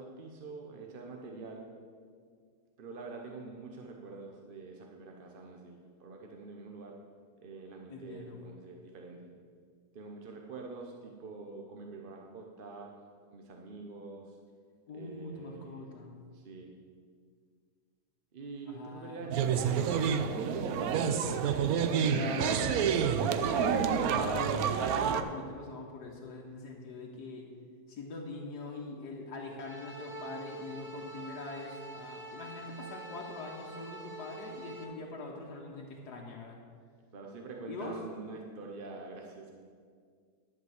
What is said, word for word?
piso, hecha de material, pero la verdad tengo muchos recuerdos de esa primera casa, aún así, por más que estemos en el mismo lugar, eh, el ambiente es diferente. Tengo muchos recuerdos, tipo con mi primera mascota, con mis amigos. Uh, eh, tu mascota. Sí. Y... Ya me salió aquí, gas, no podía aquí. Pasamos por eso en el sentido de que siendo niño y el alejarme de nuestros padres y uno por primera vez, uh, imagínate pasar cuatro años siendo tu padre y de un día para otro es algo que te extraña, ¿verdad? Claro, siempre cuentas una historia graciosa.